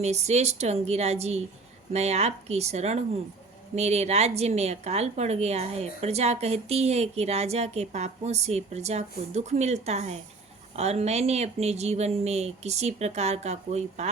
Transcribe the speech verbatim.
में श्रेष्ठ अंगिरा जी, मैं आपकी शरण हूँ। मेरे राज्य में अकाल पड़ गया है। प्रजा कहती है कि राजा के पापों से प्रजा को दुख मिलता है और मैंने अपने जीवन में किसी प्रकार का कोई पाप